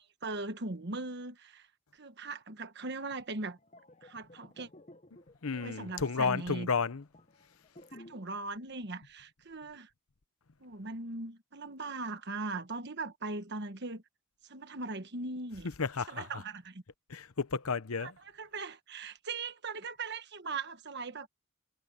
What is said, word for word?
มีเฟอร์ ถุงมือ คือผ้า แบบเขาเรียกว่าอะไร เป็นแบบ hot pocket อืม ไว้สำหรับถุงใส่ร้อน ใน ถุงร้อน ใช่ ถุงร้อน อะไรอย่างเงี้ย คือ โอ้โฮ มัน มันลำบากอะ ตอนที่แบบไปตอนนั้นคือ ฉันมาทำอะไรที่นี่ ฉันมาทำอะไร อุปกรณ์เยอตอะ นที่ขึ้นไป จริง ตอนที่ขึ้นไปเล่นหิมะแบบสไลด์แบบ